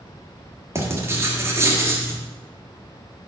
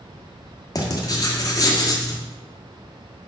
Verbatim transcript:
(no speech)